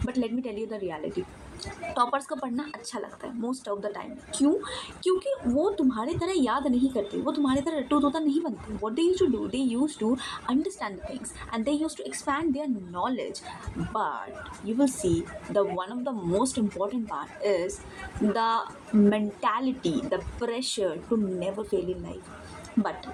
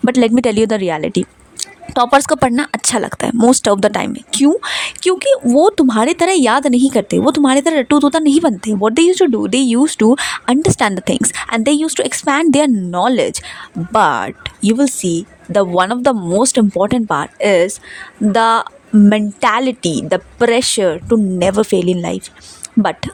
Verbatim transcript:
But let me tell you the reality, toppers को पढ़ना अच्छा लगता है मोस्ट ऑफ द टाइम में। क्यों? क्योंकि वो तुम्हारी तरह याद नहीं करते, वो तुम्हारी तरह रट्टू तोता नहीं बनते। What they use to do, they use to understand the things and they use to expand their knowledge. But you will see the one of the most important part is the mentality, the pressure to never fail in life. But